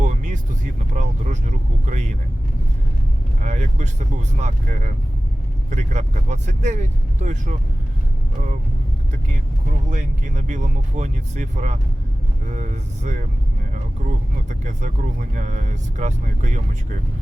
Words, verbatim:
місту згідно правил дорожнього руху України. Якби ж це був знак три крапка двадцять дев'ять, той, що такий кругленький на білому фоні цифра з ну, таке заокруглення з красною кайомочкою,